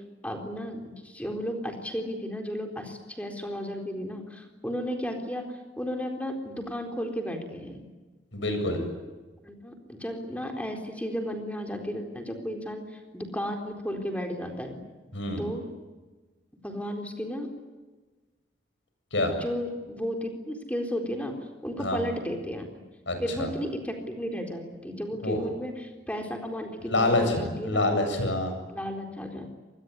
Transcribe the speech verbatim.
अब ना जो लोग अच्छे भी थे ना, जो लोग अच्छे एस्ट्रोलॉजर भी थे ना, उन्होंने क्या किया, उन्होंने अपना दुकान खोल के बैठ गए हैं। बिल्कुल। है ना। जब ना ऐसी चीजें मन में आ जाती है ना, जब कोई इंसान दुकान खोल के बैठ जाता है, तो हम्म। भगवान उसकी ना क्या? जो वो होती है स्किल्स होती है ना, उनको हाँ। पलट देते हैं। फिर वो अच्छा। इतनी इफेक्टिव नहीं रह जाती, जब उनके वो मन में पैसा कमाने की थॉट लालच। आ जाती है ना, लालच, हाँ। लालच आ जाती